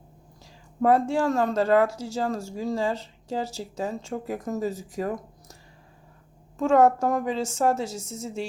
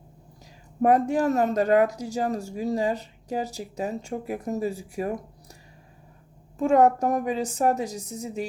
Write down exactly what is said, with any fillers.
Maddi anlamda rahatlayacağınız günler gerçekten çok yakın gözüküyor. Bu rahatlama böyle sadece sizi değil,